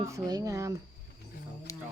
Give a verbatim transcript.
สวยงาม